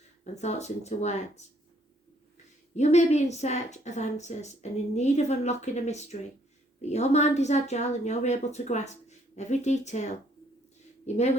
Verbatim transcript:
and thoughts into words. You may be in search of answers and in need of unlocking a mystery, but your mind is agile and you're able to grasp every detail. You may